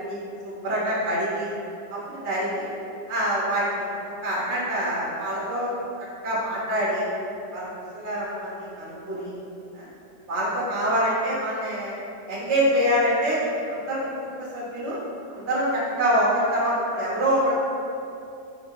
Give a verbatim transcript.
అది శుభ్రంగా కడిగి అప్పుడు తరిగి ఆ వాటిని ఒక అరగంట వాళ్ళతో చక్కగా మాట్లాడి వాళ్ళ కుశలమని కనుక్కొని ఆ, వాళ్ళతో కావాలంటే మన ఎంగేజ్ చేయాలంటే అందరూ కుటుంబ సభ్యులు అందరూ చక్కగా ఒకరి తర్వాత ఒకరు ఎవరో ఒకరు